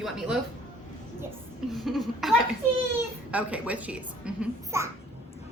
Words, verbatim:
You want meatloaf? Yes. Okay. With cheese. Okay, with cheese. Mm-hmm.